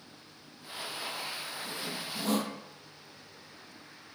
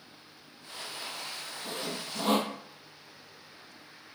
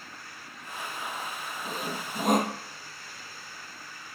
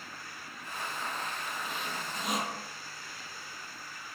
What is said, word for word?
(no speech)